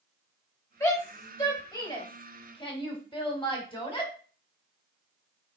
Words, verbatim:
Fist of Venus! Can you fill my donut?